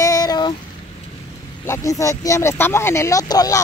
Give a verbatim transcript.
Pero la quince de septiembre, estamos en el otro lado.